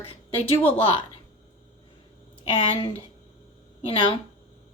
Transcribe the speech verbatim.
They do a lot. And, you know,